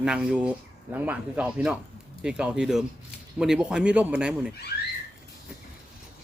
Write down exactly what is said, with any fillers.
นั่งอยู่หลังบ้านคือเก่าพี่น้องที่เก่าที่เดิมมื้อนี้บ่ค่อยมีลมปานใดมื้อนี้